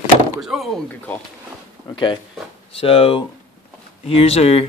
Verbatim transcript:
Of course, oh, good call. Okay, so here's our